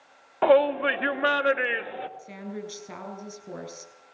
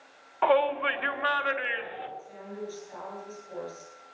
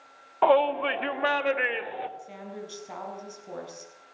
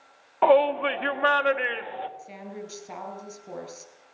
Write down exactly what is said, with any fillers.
of the humanities. Sandridge saddled his horse